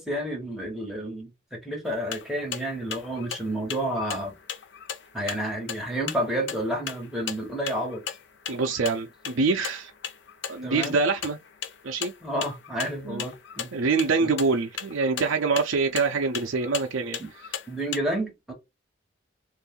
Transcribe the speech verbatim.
يعني ال- ال- التكلفة كام يعني اللي هو مش الموضوع يعني هي- هينفع بجد ولا احنا بن- بنقول اي عبط؟ بص يا عم، بيف بيف تمام. ده لحمه، ماشي. اه عارف والله. ريندانج بول، يعني دي حاجه معرفش ايه كده، حاجه اندونيسيه مهما كان يعني. دينج دانج.